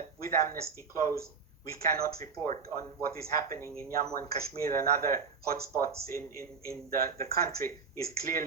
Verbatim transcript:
with Amnesty closed, we cannot report on what is happening in Jammu and Kashmir and other hotspots in, in, in the, the country is clearly